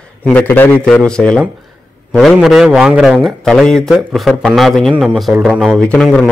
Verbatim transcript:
இந்த கிடாரி தேர்வு செய்யலாம். முதல் முறையாக வாங்குறவங்க தலையீத்தை ப்ரிஃபர் பண்ணாதீங்கன்னு நம்ம சொல்கிறோம். நம்ம விற்கணுங்கிற